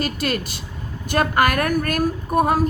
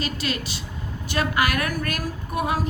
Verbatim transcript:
हीटेज, जब iron rim को हम